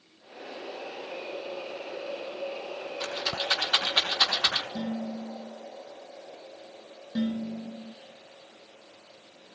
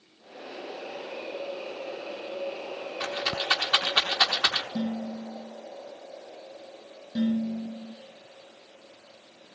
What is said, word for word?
(no speech)